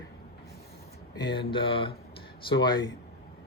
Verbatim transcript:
And uh, so I